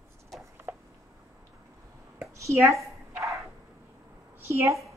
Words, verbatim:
Here's, here's